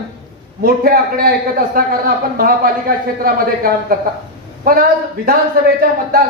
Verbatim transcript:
मोठे आकडे ऐकत असता, कारण आपण महापालिका क्षेत्रामध्ये काम करता, पण आज विधानसभेच्या मतदार